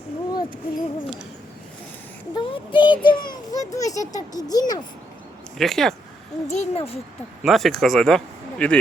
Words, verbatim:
Вот, блин. Да вот ты иди, Владуся, так иди нафиг. Як як? Иди нафиг так. Нафиг казать, да? Да. Іди.